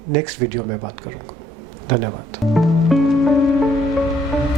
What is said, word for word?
Next video में बात करूँगा। धन्यवाद।